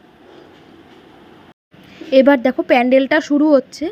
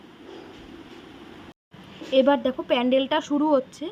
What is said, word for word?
এবার দেখো প্যান্ডেলটা শুরু হচ্ছে।